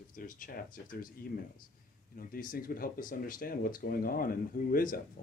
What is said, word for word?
if there's chats, if there's emails. You know, these things would help us understand what's going on and who is at fault.